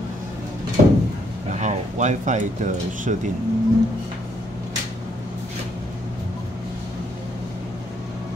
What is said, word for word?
然后 WiFi 的设定。